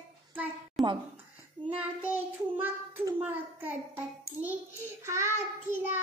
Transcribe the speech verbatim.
मग ना ते ठुमक ठुमक करतात हात